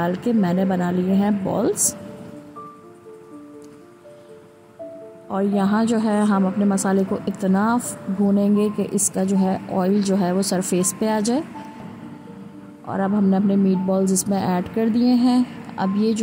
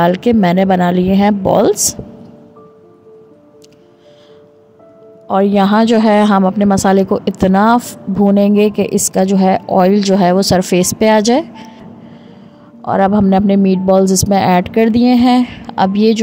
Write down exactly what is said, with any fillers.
डाल के मैंने बना लिए हैं बॉल्स। और यहाँ जो है हम अपने मसाले को इतना भूनेंगे कि इसका जो है ऑयल जो है वो सरफेस पे आ जाए। और अब हमने अपने मीट बॉल्स इसमें ऐड कर दिए हैं। अब ये जो